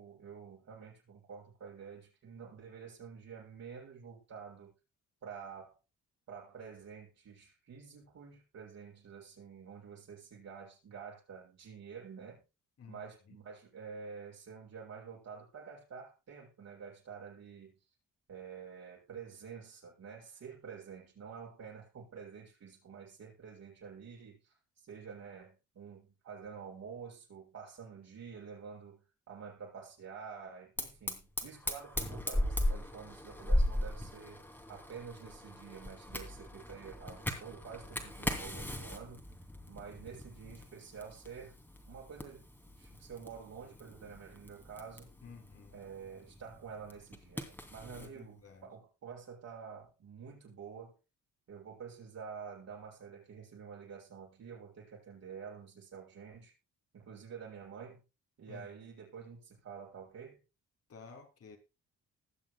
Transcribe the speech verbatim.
Eu realmente concordo com a ideia de que não deveria ser um dia menos voltado para para presentes físicos, presentes assim, onde você se gasta, gasta dinheiro, né? Mas, Uhum. mas é, ser um dia mais voltado para gastar tempo, né? Gastar ali é, presença, né? Ser presente, não é apenas um presente físico, mas ser presente ali, seja, né, um fazendo almoço, passando o dia, levando a mãe para passear, enfim. Isso, claro, que como você está falando, isso da conversa não deve ser apenas nesse dia, mas deve ser feito aí ao todo, quase todo dia, falando, mas nesse dia em especial ser uma coisa, se eu moro longe, por exemplo, da minha mãe, no meu caso, Uhum. é, estar com ela nesse dia. Mas, meu amigo, a É. conversa está muito boa. Eu vou precisar dar uma saída aqui, receber uma ligação aqui, eu vou ter que atender ela, não sei se é urgente, inclusive é da minha mãe. E Hum. aí depois a gente se fala, tá ok? Tá ok.